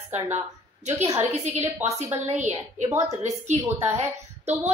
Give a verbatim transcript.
करना, जो कि हर किसी के लिए पॉसिबल नहीं है, ये बहुत रिस्की होता है। तो वो